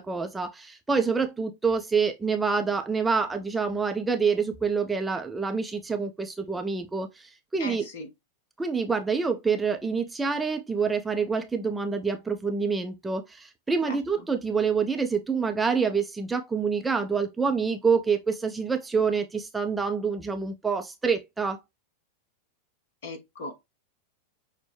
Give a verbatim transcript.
cosa. Poi soprattutto se ne vada ne va a diciamo a ricadere su quello che è la l'amicizia con questo tuo amico. Eh Quindi sì. quindi guarda, io per iniziare ti vorrei fare qualche domanda di approfondimento. Prima di Certo. tutto ti volevo dire se tu magari avessi già comunicato al tuo amico che questa situazione ti sta andando, diciamo, un po' stretta. Ecco.